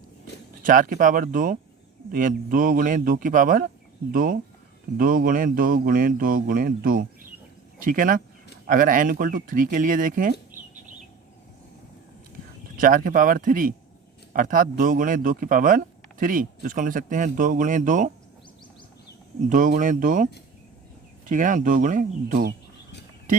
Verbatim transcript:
तो चार की पावर दो, तो ये दो गुणे दो की पावर दो, तो दो गुणे दो गुणे दो गुणे दो, ठीक है ना। अगर n इक्वल टू थ्री के लिए देखें तो चार की पावर थ्री अर्थात दो गुणे दो की पावर थ्री, तो इसको हम लिख सकते हैं दो गुणे दो, दो गुणे दो, ठीक है ना, दो गुणे दो।